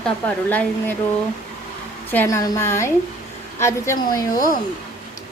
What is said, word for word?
तपाईहरुलाई मेरो च्यानलमा है। आज चाहिँ म यो